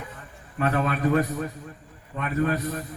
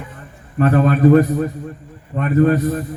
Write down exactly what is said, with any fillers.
माझा वाढदिवस वाढदिवस